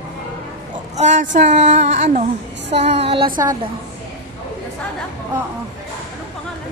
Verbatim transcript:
Uh, sa ano, sa Lazada. Lazada? Oo.